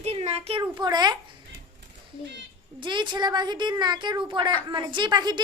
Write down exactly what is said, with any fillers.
নাকের উপরে যেই ছেলে পাখিটির নাকের উপরে মানে যেই পাখিটি